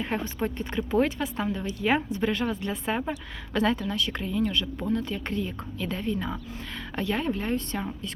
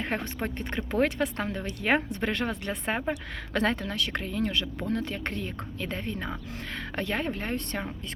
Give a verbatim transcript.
Нехай Господь підкріпує вас там, де ви є, збереже вас для себе. Ви знаєте, в нашій країні вже понад як рік іде війна. Я являюся